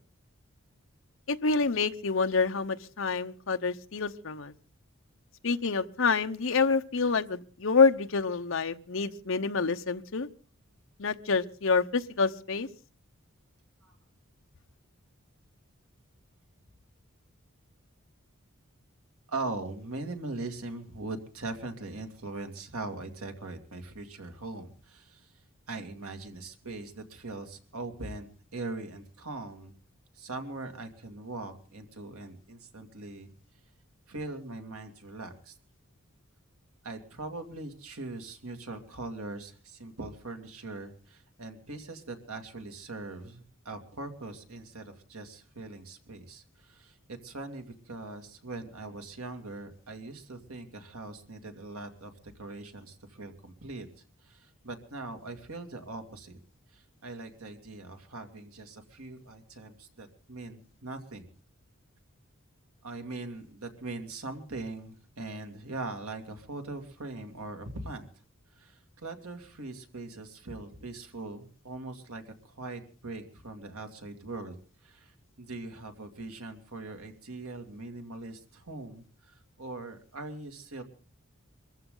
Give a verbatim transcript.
It really makes you wonder how much time clutter steals from us. Speaking of time, do you ever feel like that your digital life needs minimalism too? Not just your physical space? Oh, minimalism would definitely influence how I decorate my future home. I imagine a space that feels open, airy, and calm, somewhere I can walk into and instantly feel my mind relaxed. I'd probably choose neutral colors, simple furniture, and pieces that actually serve a purpose instead of just filling space. It's funny because when I was younger, I used to think a house needed a lot of decorations to feel complete. But now I feel the opposite. I like the idea of having just a few items that mean nothing. I mean, that means something, and yeah, like a photo frame or a plant. Clutter free spaces feel peaceful, almost like a quiet break from the outside world. Do you have a vision for your ideal minimalist home, or are you still